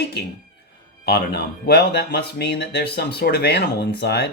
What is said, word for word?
Speaking. Autonym. Well, that must mean that there's some sort of animal inside.